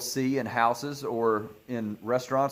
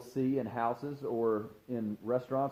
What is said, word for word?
see in houses or in restaurants